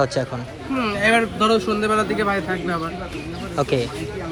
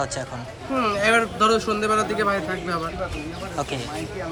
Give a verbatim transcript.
হচ্ছে এখন হুম এবার ধরো সন্ধ্যাবেলার দিকে বাইরে থাকবে আবার ওকে